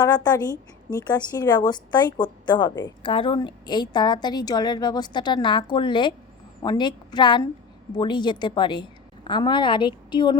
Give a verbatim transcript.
তাড়াতাড়ি নিকাশির ব্যবস্থাই করতে হবে, কারণ এই তাড়াতাড়ি জলের ব্যবস্থাটা না করলে অনেক প্রাণ বলি যেতে পারে। আমার আরেকটি অনু